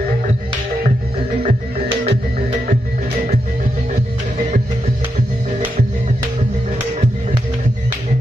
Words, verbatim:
(no speech)